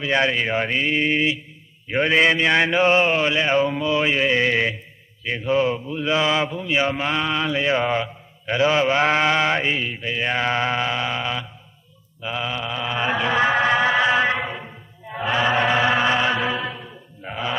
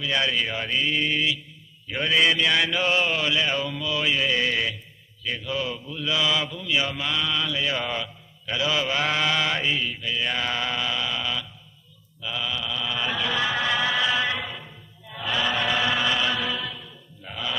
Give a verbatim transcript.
ပြားတွေတော်သည်ယိုရေမြန်တို့လက်အောင်မိုး၍ဒီခုပူဇော်ဖူးမြော်မှလျော့ကြောပါဤဖရာသာဓု